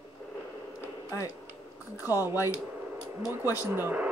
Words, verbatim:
Alright, good call. Like, one question though.